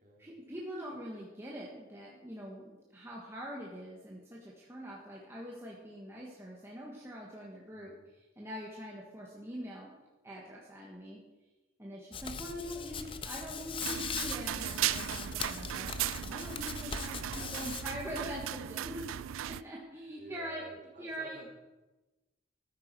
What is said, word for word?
Pe- people don't really get it, that, you know, how hard it is and such a turnoff. Like, I was like being nice to her, saying, oh, sure, I'll join your group. And now you're trying to force an email address on me. And then she's like, well, I don't need, I don't need to do that. I don't need to do private messages. Here I, here I,